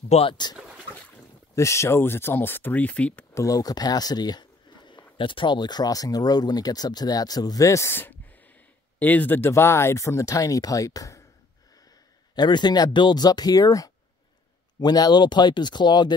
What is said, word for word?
but this shows it's almost three feet below capacity. That's probably crossing the road when it gets up to that. So this is the divide from the tiny pipe. Everything that builds up here, when that little pipe is clogged,